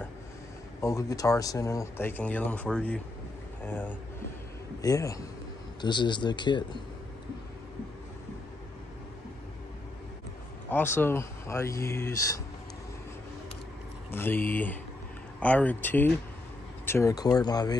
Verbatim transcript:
local guitar center, they can get them for you. And yeah, this is the kit. Also, I use the iRig two to record my video.